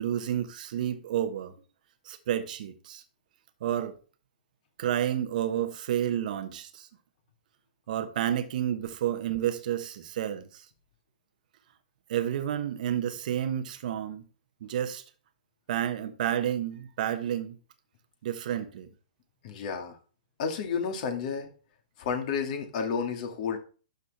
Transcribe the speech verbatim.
losing sleep over spreadsheets, or crying over failed launches, or panicking before investors sells. Everyone in the same storm, just pa- padding, paddling differently. Yeah. Also, you know, Sanjay, fundraising alone is a whole